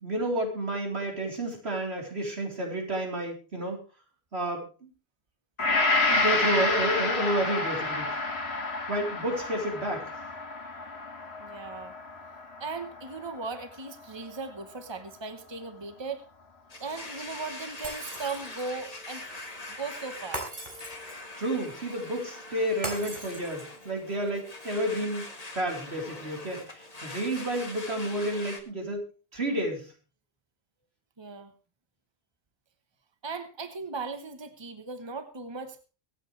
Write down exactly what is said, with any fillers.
you know what, my my attention span actually shrinks every time I, you know, uh, go through a, a, a, a read basically, while books stretch it back. Yeah. And you know what? At least reels are good for satisfying staying updated. And you know what? Then trends come, go, and go so fast. True. See, the books stay relevant for years. Like they are like evergreen fads, basically. Okay. Reels might become more in like just a three days. Yeah. And I think balance is the key because not too much